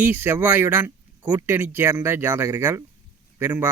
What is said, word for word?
செவ்வாயுடன் கூட்டணி சேர்ந்த ஜாதகர்கள் பெரும்பாலும்